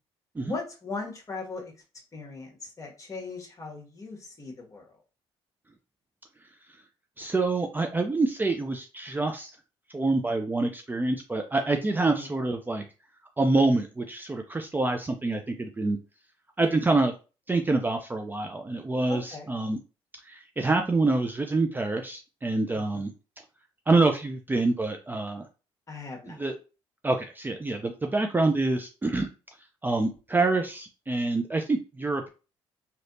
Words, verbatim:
Mhm. What's one travel experience that changed how you see the world? So I, I wouldn't say it was just formed by one experience, but I, I did have Mhm. sort of like a moment which sort of crystallized something I think had been I've been kind of thinking about for a while, and it was Okay. um, it happened when I was visiting Paris, and Uh-huh. um, I don't know if you've been, but uh, I have not. the okay, so yeah, yeah, the, the background is um, Paris, and I think Europe